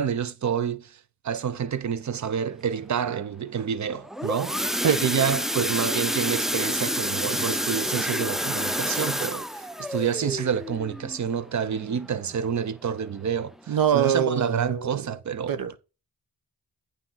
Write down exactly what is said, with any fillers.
donde yo estoy, ah, son gente que necesita saber editar en, vi- en video, ¿no? Sí. Ella, pues más bien tiene experiencia como, bueno, estudió ciencias de la comunicación, pero estudiar ciencias de la comunicación no te habilita en ser un editor de video. O sea, no seamos la gran No, cosa, pero pero